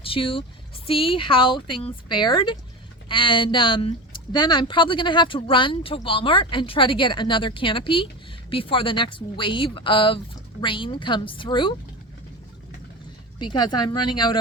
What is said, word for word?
to see how things fared. And um, then I'm probably gonna have to run to Walmart and try to get another canopy before the next wave of rain comes through, because I'm running out of